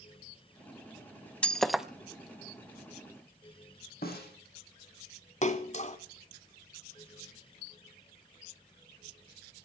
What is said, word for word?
(no speech)